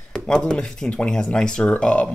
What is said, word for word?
Model Lumia fifteen twenty has a nicer uh,